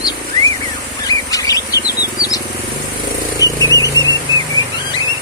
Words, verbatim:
(no speech)